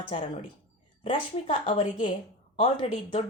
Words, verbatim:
ಸಮಾಚಾರ ನೋಡಿ. ರಶ್ಮಿಕಾ ಅವರಿಗೆ ಆಲ್ರೆಡಿ ದೊಡ್ಡ